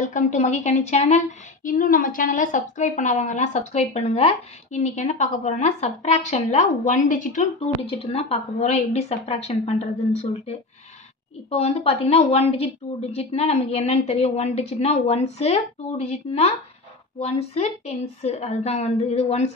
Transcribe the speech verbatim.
Welcome to மகிகனி channel. இன்னும் நம்ம சேனலை சப்ஸ்கிரைப் பண்ணாதவங்கலாம் சப்ஸ்கிரைப் பண்ணுங்கள். இன்றைக்கி என்ன பார்க்க போகிறோன்னா சப்ட்ராக்ஷனில் ஒன் டிஜிட்டும் டூ டிஜிட்டும் தான் பார்க்க போகிறோம், எப்படி சப்ட்ராக்ஷன் பண்ணுறதுன்னு சொல்லிட்டு. இப்போ வந்து பார்த்திங்கன்னா ஒன் டிஜிட் டூ டிஜிட்னா நமக்கு என்னென்னு தெரியும். One டிஜிட்னா once, two டிஜிட்னா once tens, அதுதான் வந்து இது ஒன்ஸ்